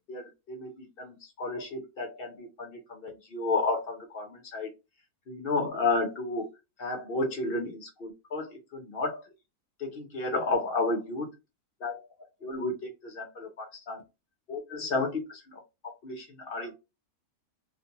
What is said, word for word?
there there may be some scholarship that can be funded from the N G O or from the government side to you know uh, to have more children in school. Because if you're not taking care of our youth, like even we take the example of Pakistan, more than seventy percent of population are in